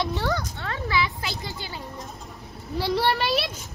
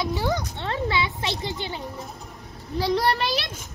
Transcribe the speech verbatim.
नन्नू और मैं साइकिल चलाऊंगा। नन्नू और मैं ये